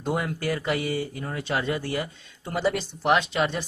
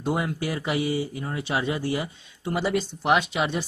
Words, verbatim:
दो एम्पेयर का ये इन्होंने चार्जर दिया है। तो मतलब ये फास्ट चार्जर